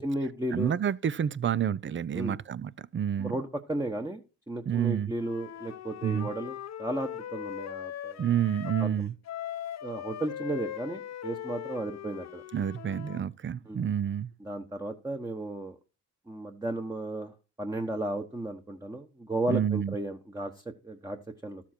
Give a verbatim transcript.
చిన్న ఇడ్లీలు సన్నగా టిఫిన్స్ బానే ఉంటాయిలెండి. ఏ హ్మ్. మాటకి ఆ మాట. హ్మ్. రోడ్డు పక్కనే గానీ, చిన్న చిన్న హ్మ్. ఇడ్లీలు, లేకపోతే ఈ హ్మ్. వడలు చాలా అద్భుతంగున్నాయి. ఆ ప హ్మ్. ఆ హ్మ్. ప్రాంతం. ఆ! హోటల్ చిన్నదే కానీ టేస్ట్ మాత్రం అదిరిపోయిందక్కడ. అదిరిపోయింది. ఓకే. హ్మ్. హ్మ్. దాని తర్వాత మేము మధ్యాహ్నం పన్నెండు అలా అవుతుందనుకుంటాను. గోవాలోకి హ్మ్. ఎంటర్ అయ్యాం. ఘాట్ సెక్ ఘాట్ సెక్షన్‌లోకి.